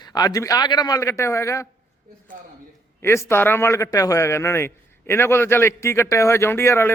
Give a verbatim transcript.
ਅੱਜ ਵੀ ਆਹ ਕਿਹੜਾ ਮਾਲ ਕੱਟਿਆ ਹੋਇਆ ਹੈਗਾ? ਇਹ ਸਤਾਰਾਂ ਮਾਲ ਕੱਟਿਆ ਹੋਇਆ ਹੈਗਾ ਇਹਨਾਂ ਨੇ। ਇਹਨਾਂ ਕੋਲ ਤਾਂ ਚੱਲ ਇੱਕ ਹੀ ਕੱਟਿਆ ਹੋਇਆ ਜੌਂਡੀਆਰ ਵਾਲੇ